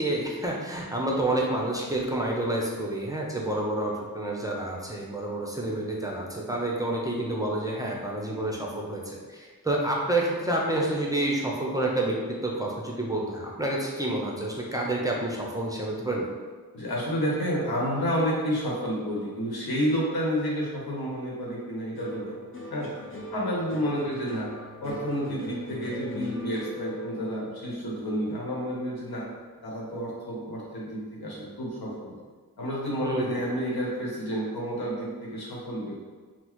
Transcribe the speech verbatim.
আমরা তো অনেক মানুষকে এরকম idolize করি, হ্যাঁ? যে বড়, বড় entrepreneur যারা আছে, বড়, বড় celebrity যারা আছে, তাদেরকে অনেকেই কিন্তু বলে যে হ্যাঁ, তারা জীবনে সফল হয়েছে। তো আপনার ক্ষেত্রে আপনি আসলে যদি সফল কোনো একটা ব্যক্তিত্বের কথা যদি বলতেন, আপনার কাছে কি মনে হচ্ছে? আসলে কাদেরকে আপনি সফল হিসেবে ধরে নেন? যে আসলে দেখেন আমরা অনেককেই সফল বলি। কিন্তু সেই লোকটা নিজেকে সফল মনে করে কিনা এটা হলো ব্যাপার। হ্যাঁ? আমরা যদি মনে করি যে না অর্থনৈতিক দিক থেকে যে বিল গেটস বা এরকম যারা শীর্ষ ধনী আমরা মনে করি যে না তারা তো অর্থ অর্থের দিক থেকে আসলে খুব সফল। আমরা যদি মনে হুম, করি যে হুম। আমেরিকার প্রেসিডেন্ট ক্ষমতার দিক থেকে সফল ব্যক্তি